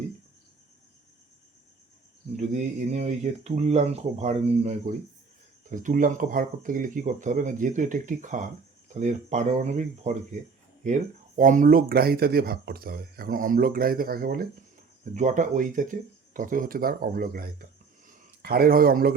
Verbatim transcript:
যদি এনে ওই যে তুল্যাঙ্ক ভার নির্ণয় করি, তাহলে তুল্যাঙ্ক ভার করতে গেলে কী করতে হবে না, যেহেতু এটা একটি ক্ষার তাহলে এর পারমাণবিক ভরকে এর অম্লগ্রাহিতা দিয়ে ভাগ করতে হবে। এখন অম্লগ্রাহিতা কাকে বলে, যটা ওইচ আছে ততই হচ্ছে তার অম্লগ্রাহিতা। ক্ষারের হয় অম্ল